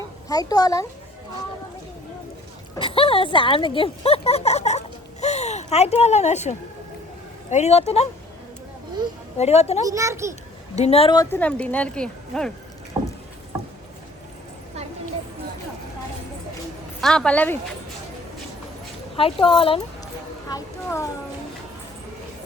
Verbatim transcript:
Hi to Alan. Sam again. Hi to Alan Ashu. Ready పోతున్నాం? Ready పోతున్నాం? Dinner కి. Dinner పోతున్నాం dinner కి. Ah Pallavi. Hi to Alan. Hi to all.